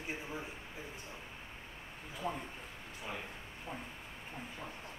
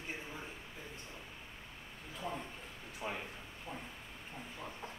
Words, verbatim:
to get the money, pay this out. The twentieth. The twentieth. Twenty. Twenty. Twenty.